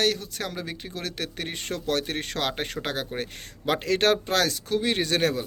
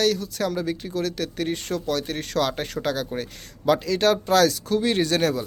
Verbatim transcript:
এই হচ্ছে আমরা বিক্রি করি তেত্রিশশো পঁয়ত্রিশশো আঠাশশো টাকা করে, বাট এটার প্রাইস খুবই রিজনেবল।